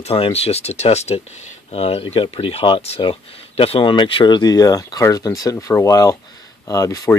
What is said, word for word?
times just to test it. Uh, it got pretty hot, so definitely want to make sure the uh, car's been sitting for a while uh, before